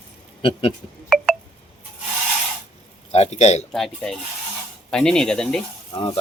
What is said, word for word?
తాటికాయలు తాటికాయలు పండినాయి కదండి.